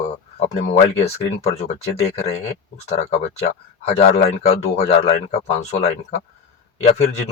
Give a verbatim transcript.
अपने मोबाइल के स्क्रीन पर जो बच्चे देख रहे हैं उस तरह का बच्चा हजार लाइन का, दो हजार लाइन का, पाँच सौ लाइन का, या फिर जिन